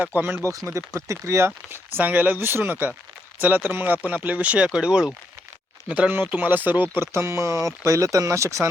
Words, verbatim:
Comment बॉक्समध्ये प्रतिक्रिया सांगायला विसरू नका. चला तर मग आपण आपल्या विषयाकडे वळू. मित्रांनो, तुम्हाला सर्वप्रथम पहिलं तणनाशक सांग